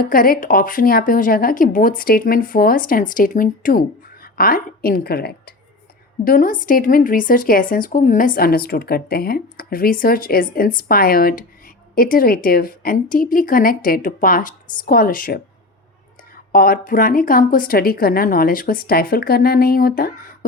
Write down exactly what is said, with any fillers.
Correct option यहाँ पे हो जाएगा कि both statement first and statement to are incorrect. दोनों स्टेटमेंट रिसर्च के एसेंस को मिसअंडरस्टूड करते हैं। Research is inspired, iterative and deeply connected to past scholarship. और पुराने काम को स्टडी करना नॉलेज को स्टाइफल करना नहीं होता,